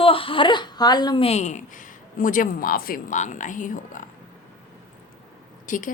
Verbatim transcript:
तो हर हाल में मुझे माफ़ी मांगना ही होगा, ठीक है।